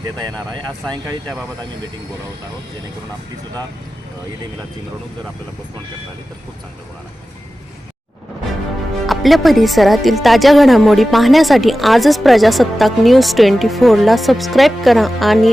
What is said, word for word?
देता येणार आहे। आज सायंकाळी त्याबाबत आम्ही मीटिंग बोलावत आहोत, जेणेकरून आपलीसुद्धा ईद ए मिलादची मिरवणूक जर आपल्याला पोस्टपोन करता आली तर खूप चांगलं होणार आहे। आपल्या परिसरातील ताज्या घडामोडी पाहण्यासाठी आजच प्रजासत्ताक न्यूज चोवीस ला सबस्क्राईब करा आणि